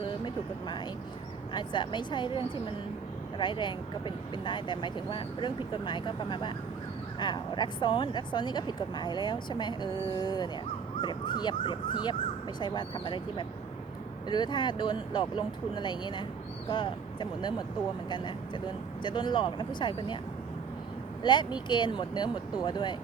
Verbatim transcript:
ไม่ถูกกฎหมายอาจจะไม่ใช่เรื่องที่มันร้ายแรงก็เป็นเป็นได้แต่หมายถึงว่าเรื่องผิดกฎหมายก็ประมาณว่าอ้าวรักซ้อนรักซ้อนนี่ก็ผิดกฎหมายแล้วใช่ไหมเออเนี่ยเปรียบเทียบเปรียบเทียบไม่ใช่ว่าทำอะไรที่แบบหรือถ้าโดนหลอกลงทุนอะไรอย่างงี้นะก็จะหมดเนื้อหมดตัวเหมือนกันนะจะโดนจะโดนหลอกนะผู้ชายคนเนี้ยและมีเกณฑ์หมดเนื้อหมดตัวด้วย